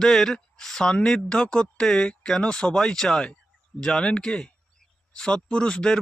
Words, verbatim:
দের সান্নিধ্য করতে কেন সবাই চায় জানেন কি? সৎপুরুষদের